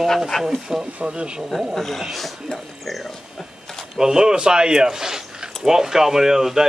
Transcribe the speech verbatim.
All for, for, for this award. Well, Louis, I uh, Walt called me the other day.